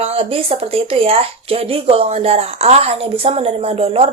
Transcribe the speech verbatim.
Kurang lebih seperti itu ya. Jadi golongan darah A hanya bisa menerima donor